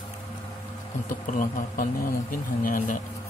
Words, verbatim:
Untuk perlengkapannya mungkin hanya ada